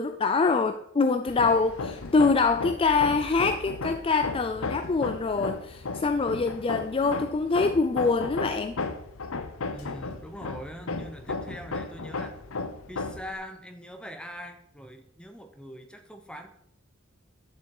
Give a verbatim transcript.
Lúc đó rồi buồn từ đầu từ đầu cái ca hát cái cái ca từ đã buồn rồi, xong rồi dần dần vô tôi cũng thấy buồn buồn các bạn. Đúng rồi, như là tiếp theo này tôi nhớ là khi xa em nhớ về ai, rồi nhớ một người chắc không phải